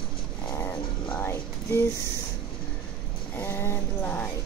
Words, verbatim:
and like this and like